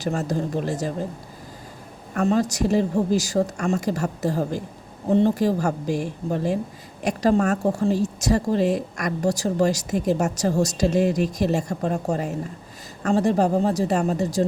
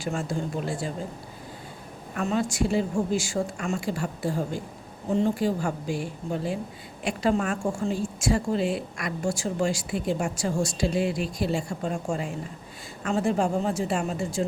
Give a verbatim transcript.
মাধ্যমে বলে যাবেন। আমার ছেলের ভবিষ্যৎ আমাকে ভাবতে হবে, অন্য কেউ ভাববে? বলেন। একটা মা কখনো ইচ্ছা করে আট বছর বয়স থেকে বাচ্চা হোস্টেলে রেখে লেখাপড়া করায় না। আমাদের বাবা মা যদি আমাদের জন্য